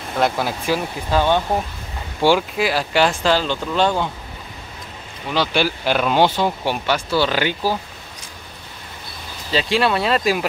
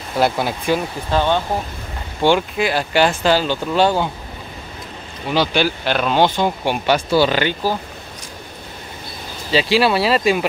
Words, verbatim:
la conexión que está abajo, porque acá está el otro lado, un hotel hermoso con pasto rico. Y aquí en la mañana temprano